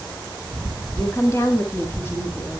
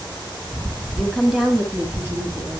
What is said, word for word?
You come down with me, continued the